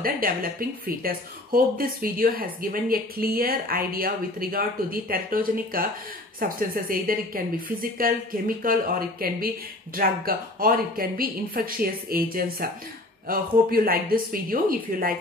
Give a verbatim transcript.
the developing fetus. Hope this video has given a clear idea with regard to the teratogenic uh, substances. Either it can be physical, chemical, or it can be drug, or it can be infectious agents. Uh, hope you like this video. If you like